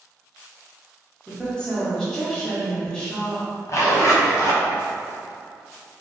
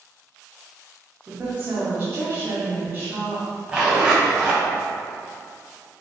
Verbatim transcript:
The book seller was just showing me the shop.